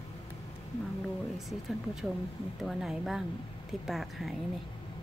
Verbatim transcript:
ลองดูอีกสิท่านผู้ชมมีตัวไหนบ้างที่ปากหายนี่